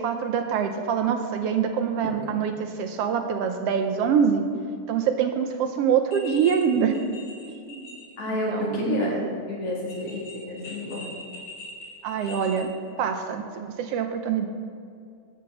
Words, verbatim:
quatro da tarde, você fala, nossa, e ainda como vai anoitecer só lá pelas dez, onze, então você tem como se fosse um outro dia ainda. Ah, eu, eu queria viver essa experiência, deve ser muito bom. Ai, olha, passa, se você tiver a oportunidade.